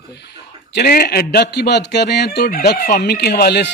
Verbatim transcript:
चलें, डक की बात कर रहे हैं तो डक फार्मिंग के हवाले से